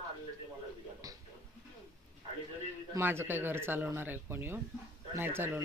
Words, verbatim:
माझं काय घर चालवणार आहे कोणी हो? नाही चालवणार.